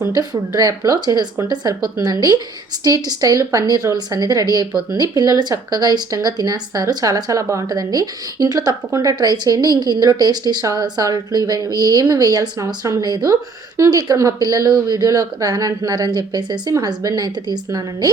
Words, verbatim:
ఉంటే ఫుడ్ ర్యాప్లో చేసేసుకుంటే సరిపోతుందండి. స్ట్రీట్ స్టైల్ పన్నీర్ రోల్స్ అనేది రెడీ అయిపోతుంది. పిల్లలు చక్కగా ఇష్టంగా తినేస్తారు. చాలా చాలా బాగుంటుందండి. ఇంట్లో తప్పకుండా ట్రై చేయండి. ఇంక ఇందులో టేస్టీ సాల్ట్లు ఇవి ఏమి వేయాల్సిన అవసరం లేదు. ఇంక ఇక్కడ మా పిల్లలు వీడియోలో రానంటున్నారని చెప్పేసి మా హస్బెండ్ అయితే తీస్తున్నానండి.